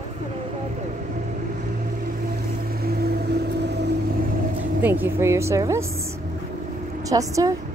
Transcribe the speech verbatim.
Thank you for your service, Chester.